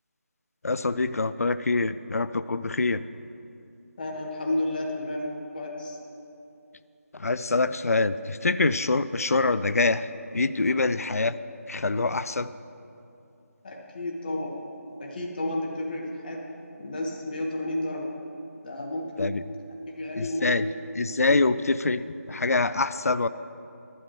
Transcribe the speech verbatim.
يا صديقي، أخبارك إيه؟ يا رب تكون بخير. أنا الحمد لله تمام كويس. عايز أسألك سؤال، تفتكر الشر- الشهرة والنجاح بيدوا قيمة للحياة يخلوها أحسن؟ أكيد طبعا. أكيد طبعا دي بتفرق في حياة الناس مية وتمانين درجة. ده ممكن طيب، تخليك غني، ممكن. إزاي؟ إزاي وبتفرق حاجة أحسن